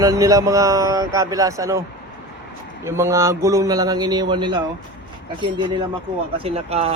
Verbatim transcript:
nila mga kabilas, ano, yung mga gulong na lang ang iniwan nila, oh, kasi hindi nila makuha kasi naka